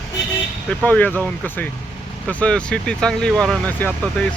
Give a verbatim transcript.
ते पाहूया जाऊन कसं आहे. तसं सिटी चांगली वाराणसी, आता ते